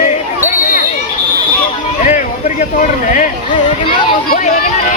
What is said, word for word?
ಒಬ್ಬರಿಗೆ ತೋಡ್ರಿ